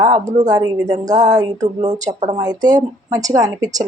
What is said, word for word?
అబ్బులు గారు ఈ విధంగా యూట్యూబ్ లో చెప్పడం అయితే మంచిగా అనిపించలేదు.